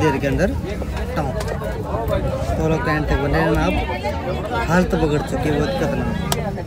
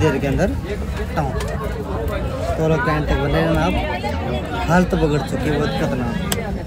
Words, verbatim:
देर के अंदर तो लोग टाइम तक बने रहना। अब हालत बिगड़ चुकी है बहुत खतरनाक।